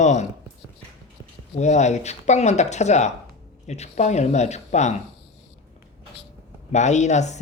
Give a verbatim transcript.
뭐야, 이거 축방만 딱 찾아. 축방이 얼마야, 축방. 마이너스